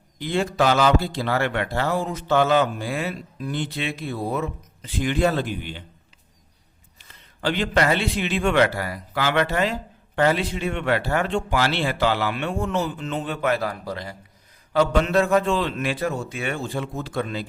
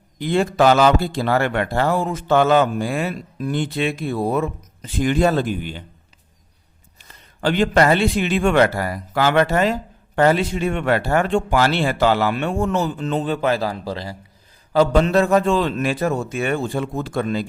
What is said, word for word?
ये एक तालाब के किनारे बैठा है और उस तालाब में नीचे की ओर सीढ़ियाँ लगी हुई है। अब ये पहली सीढ़ी पे बैठा है। कहाँ बैठा है? पहली सीढ़ी पे बैठा है और जो पानी है तालाब में वो नौ नौवे पायदान पर है। अब बंदर का जो नेचर होती है उछल कूद करने